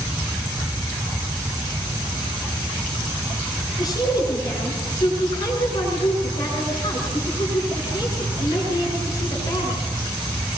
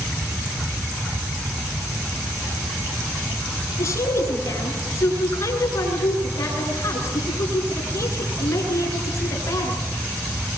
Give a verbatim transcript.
The shadings are down, so if we climb up on the roof of that other house, we can hopefully get a fancy and might be able to see the fairy.